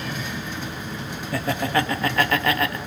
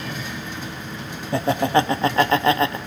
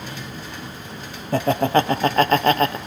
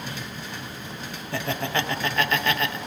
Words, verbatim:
(no speech)